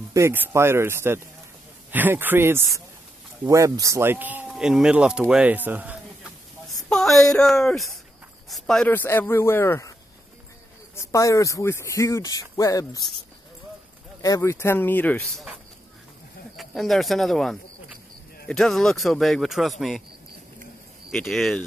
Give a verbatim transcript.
big spiders that creates webs like in the middle of the way. So spiders! Spiders everywhere! Spiders with huge webs every ten meters. And there's another one. It doesn't look so big, but trust me, it is.